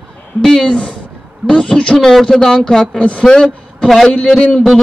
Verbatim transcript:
Biz bu suçun ortadan kalkması, faillerin bulunması,